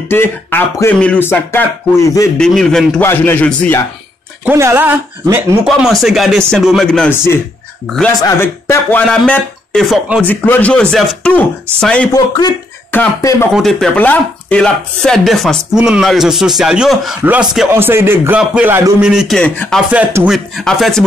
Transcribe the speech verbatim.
après mille huit cent quatre pour arriver deux mille vingt-trois, je ne dis pas. Qu'on est là, mais nous commençons à garder Saint-Domingue dans le yeux. Grâce avec Pep Wanamet, et faut qu'on dit Claude Joseph tout, sans hypocrite, camper par côté peuple là, et la fait défense pour nous dans les réseaux sociaux, lorsque on sait des grands prêts la dominicains, à faire tweet, à faire